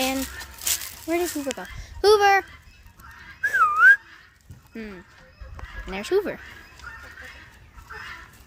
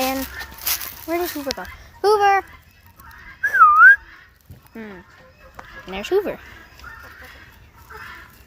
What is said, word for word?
Um, where did Hoover go? Hoover! Hmm. And there's Hoover.